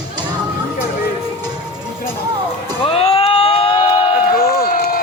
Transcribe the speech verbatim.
Oh!